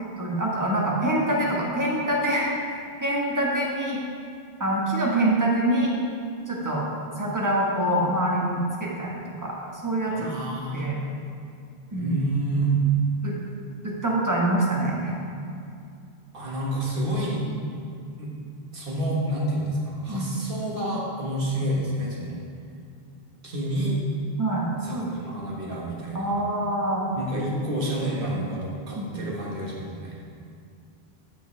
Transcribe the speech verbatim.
えっと、あとはなんかペン立てとか、ペン立て、ペン立てに、あの木のペン立てに、ちょっと桜をこう周りにつけたりとか、そういうやつを作って、うーん、ん。売ったことありましたね。あ、なんかすごい、んその、なんていうんですか、発うん。想が面白いですね。その、木にはい、そうです。桜の花びらみたいな。なんかああ、一個おしゃれなのが乗っかってる感じがしますね。